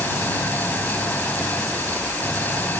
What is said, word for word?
(no speech)